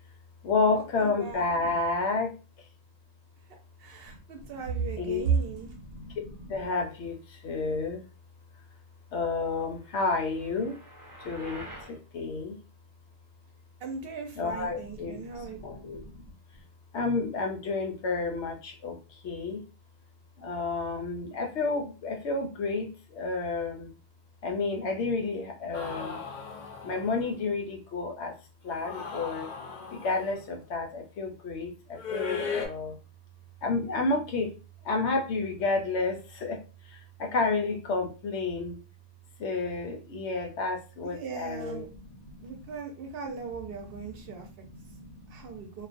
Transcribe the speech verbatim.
Welcome back. Good to have you It's again. good to have you too. Um, how are you doing today? I'm doing Or how fine, are you thank you. And doing how this are you? morning? I'm I'm doing very much okay. Um, I feel I feel great. Um, I mean, I didn't really. Um, my morning didn't really go as planned, but regardless of that, I feel great. I feel. Uh, I'm I'm okay. I'm happy regardless. I can't really complain. So yeah, that's what Yeah, I. we can't we can't let what we are going through affect how we go